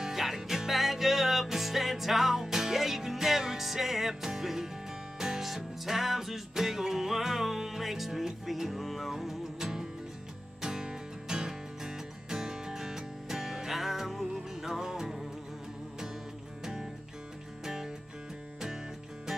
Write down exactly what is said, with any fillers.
Gotta get back up and stand tall. Yeah, you can never accept defeat. Sometimes this big old world makes me feel alone, but I'm moving on.